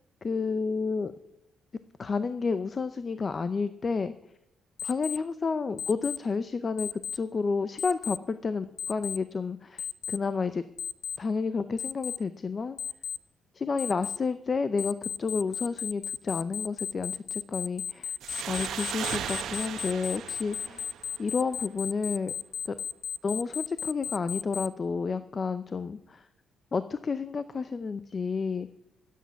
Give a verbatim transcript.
그 그 가는 게 우선순위가 아닐 때 당연히 항상 모든 자유 시간을 그쪽으로 시간이 바쁠 때는 못 가는 게 좀 그나마 이제 당연히 그렇게 생각이 되지만 시간이 났을 때 내가 그쪽을 우선순위에 두지 않은 것에 대한 죄책감이 많이 드실 것 같긴 한데 혹시 이러한 부분을 그러니까 너무 솔직하게가 아니더라도 약간 좀 어떻게 생각하시는지